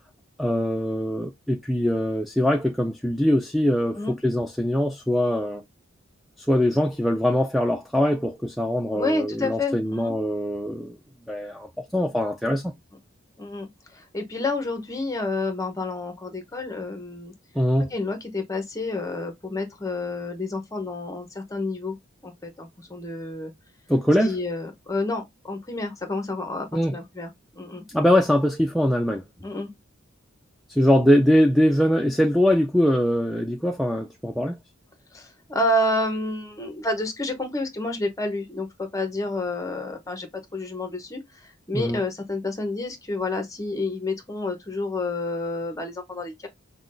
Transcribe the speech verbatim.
Heu et puis, heu, c'est vrai que comme tu le dis aussi, heu, Mmh faut mh. que les enseignants soient, heu, soient des gens qui veulent vraiment faire leur travail pour que ça rende, Ouais, heu, tout à fait. Mmh mh. l'enseignement, heu, beh, important, enfin intéressant. Mmh. Mmh mh et puis là aujourd'hui, heu, bah, en parlant encore d'école, hem, je Mmh crois qu'il y mh. a une loi qui était passée, heu, pour mettre, heu, les enfants dans certains niveaux, en fait, en fonction de Au collège? si, heu heu, non, en primaire, ça commence encore à partir Mmh. de la primaire. Mmh mh. Ah bah, ouais, c'est un peu ce qu'ils font en Allemagne. Mmh mh. C'est genre dès dès dès jeune et c'est le droit du coup, heu, elle dit quoi? Enfin, tu peux en parler? Hem, enfin de ce que j'ai compris, parce que moi je l'ai pas lu, donc je peux pas dire, heu, enfin j'ai pas trop de jugement dessus, mais Mmh mh. heu, certaines personnes disent que voilà, si ils mettront, heu, toujours, heu, bah, les enfants dans les ca